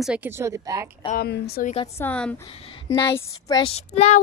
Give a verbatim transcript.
so I can show the back. Um, so we got some nice fresh flowers.